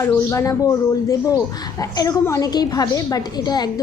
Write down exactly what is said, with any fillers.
role বানাবো, role দেবো, এরকম অনেকেই ভাবে, বাট এটা একদম